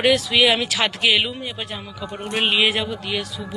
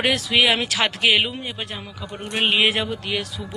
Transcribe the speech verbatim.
fresh হয়ে আমি ছাদকে এলুম, এবার জামা কাপড়গুলো নিয়ে যাব, দিয়ে শুভ